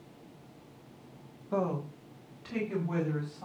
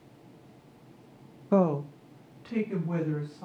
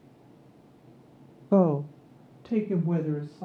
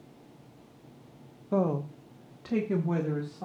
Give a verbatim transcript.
So, taking weather aside,